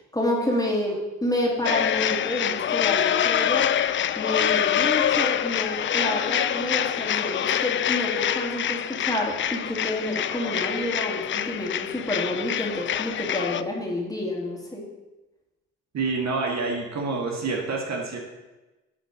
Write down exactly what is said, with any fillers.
Como que me, me para mi mente, digamos que la vida que yo me demoré mucho y, me, y a otras amigas canciones que no te cansan de escuchar y que te generan como una vibra o un sentimiento súper bonito, entonces como que te alegran el día, no sé. Sí, no, ahí hay como ciertas canciones.